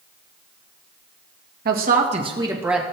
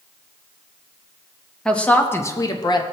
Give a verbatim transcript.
How soft and sweet a breath